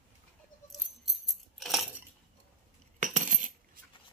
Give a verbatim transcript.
(no speech)